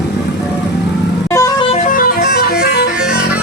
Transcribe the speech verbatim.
(no speech)